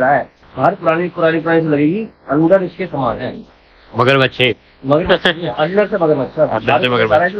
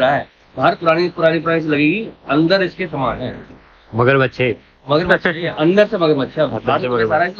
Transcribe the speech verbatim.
है, बाहर पुरानी पुरानी पुरानी से लगेगी, अंदर इसके समान है मगरमच्छ, मगरमच्छ अंदर से मगरमच्छ, अंदर से मगरमच्छ।